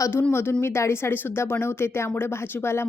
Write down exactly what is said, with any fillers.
अधूनमधून मी डाळी साळीसुद्धा बनवते, त्यामुळे भाजीपाला